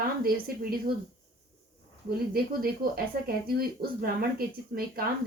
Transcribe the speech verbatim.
कामदेव से पीड़ित हो बोली, देखो देखो, ऐसा कहती हुई उस ब्राह्मण के चित्त में कामदेव